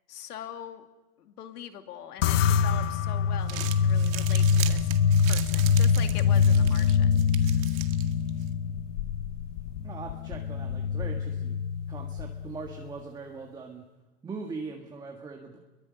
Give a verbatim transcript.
so believable, and it's developed so well that you can really relate to this person, just like it was in The Martian. I'll have to check that out. Like, it's a very interesting concept. The Martian was a very well done movie, and from what I've heard, the